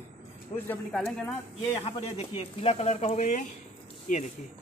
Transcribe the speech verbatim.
तो जब निकालेंगे ना, ये यहाँ पर ये देखिए पीला कलर का हो गया, ये ये देखिए